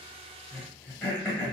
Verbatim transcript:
(no speech)